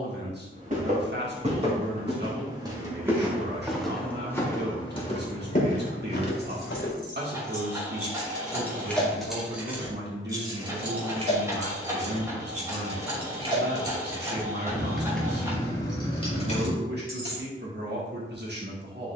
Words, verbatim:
events, how fast will the workers go? Are you sure I should not allow you to go until Christmas trees clear up? I suppose he hoped to get control for me with my inducing over-engineered narcissism to bring shenanigans to shake my autonomy in the secret. Rose wished to escape from her awkward position at the hall.